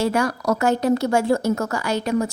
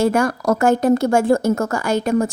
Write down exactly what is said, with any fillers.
లేదా ఒక ఐటెంకి బదులు ఇంకొక ఐటెం వచ్చి